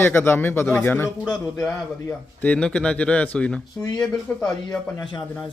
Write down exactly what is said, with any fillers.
ਇੱਕਦਮ ਹੀ ਬਦਲ ਗਿਆ ਨਾ ਪੂਰਾ ਦੁੱਧ ਆ ਵਧੀਆ। ਤੇ ਇਹਨੂੰ ਕਿੰਨਾ ਚਿਰ ਹੋਇਆ ਸੂਈ ਨੂੰ? ਸੂਈ ਇਹ ਬਿਲਕੁਲ ਤਾਜੀ ਆ, ਪੰਜਾਂ ਛਾਂ ਦਿਨਾਂ